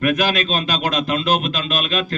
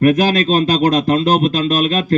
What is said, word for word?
ప్రజానీకం అంతా కూడా తండోపు తండోలుగా